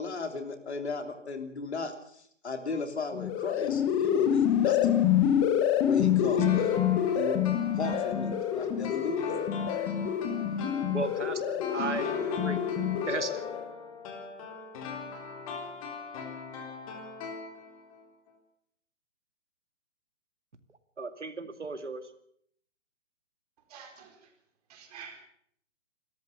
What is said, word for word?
alive and, and, and do not identify with Christ, you will be nothing. He calls me apart from me. Hallelujah. Well, Pastor, I agree. Yes. Uh, Kingdom, the floor is yours.